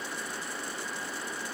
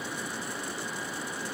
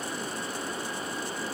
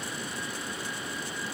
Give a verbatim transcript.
(no speech)